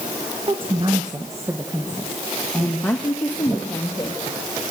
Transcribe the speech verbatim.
That's nonsense, said the princess. I am inviting you to meet them too.